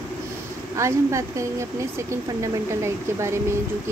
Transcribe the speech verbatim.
आज हम बात करेंगे अपने सेकंड फंडामेंटल राइट के बारे में, जो कि